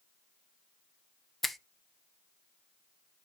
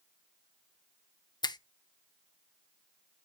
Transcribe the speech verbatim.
(no speech)